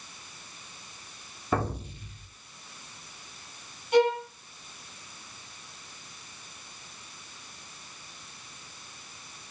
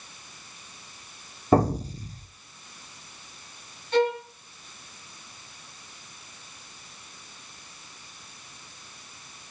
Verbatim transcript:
(no speech)